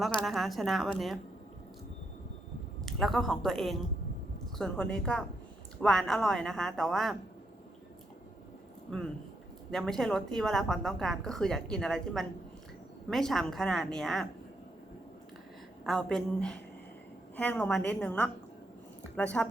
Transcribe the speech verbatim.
แล้วกันนะคะชนะวันนี้แล้วก็ของตัวเองส่วนคนนี้ก็หวานอร่อยนะคะแต่ว่าอืมยังไม่ใช่รสที่วราพรต้องการก็คืออยากกินอะไรที่มันไม่ฉ่ำขนาดเนี้ยเอาเป็นแห้งลงมานิดนึงเนาะเราชอบ